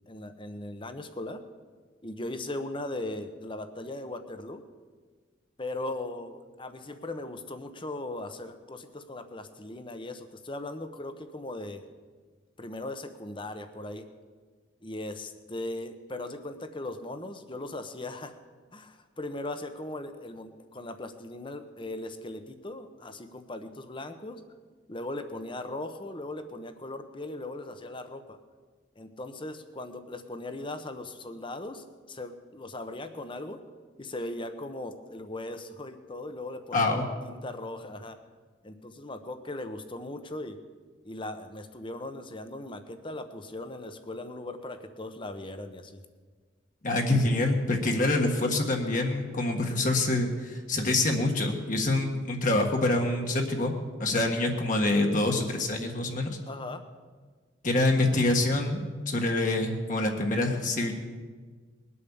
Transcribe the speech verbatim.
en, la- en el año escolar y yo hice una de, de la batalla de Waterloo, pero a mí siempre me gustó mucho hacer cositas con la plastilina y eso. Te estoy hablando creo que como de primero de secundaria por ahí. Y este, pero haz de cuenta que los monos yo los hacía. Primero hacía como el, el mon- con la plastilina el, el esqueletito, así con palitos blancos, luego le ponía rojo, luego le ponía color piel y luego les hacía la ropa. Entonces, cuando les ponía heridas a los soldados, se los abría con algo y se veía como el hueso y todo, y luego le ponía Ah, tinta roja. Ajá. Entonces me acuerdo que le gustó mucho y, y la, me estuvieron enseñando mi maqueta, la pusieron en la escuela en un lugar para que todos la vieran y así. ah, qué genial. Porque claro, el esfuerzo también como profesor se, se aprecia mucho. Y es un, un trabajo para un séptimo, o sea, niños como de dos o tres años más o menos, Ajá. que era investigación sobre como las primeras civil-